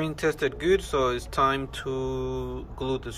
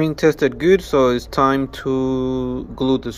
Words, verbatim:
Tested good, so it's time to glue the